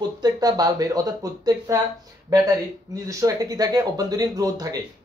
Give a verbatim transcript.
প্রত্যেকটা বাল্বের অর্থাৎ প্রত্যেকটা ব্যাটারির নিজস্ব একটা কি থাকে, অভ্যন্তরীণ রোধ থাকে।